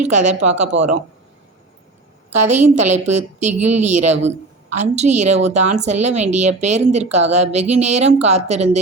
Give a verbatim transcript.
கதை பார்க்க போகிறோம். கதையின் தலைப்பு திகில் இரவு. அன்று இரவு தான் செல்ல வேண்டிய பேருந்திற்காக வெகு நேரம் காத்திருந்து